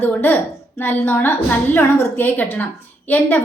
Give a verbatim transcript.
അതുകൊണ്ട് നല്ലോണം നല്ലോണം വൃത്തിയായി കെട്ടണം. എൻ്റെ